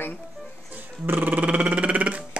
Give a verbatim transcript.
Brrrr.